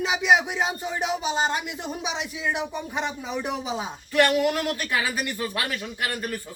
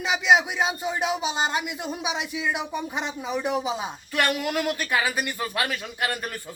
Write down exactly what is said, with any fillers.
না বিয়া কইরা আনছ ওইটাও বালা আর আমি যখন বাড়াইছি এটাও কম খারাপ না ওইটাও বালা তুই এমন অনুমতি কারেন্ট নিছস পারমিশন কারেন্ট নিছস